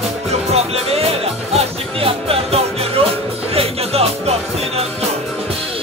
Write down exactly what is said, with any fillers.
Nu problemele aș ști pian per domnul Reikia daf daf sinandu